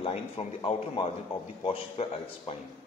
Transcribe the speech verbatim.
line from the outer margin of the posterior eye spine.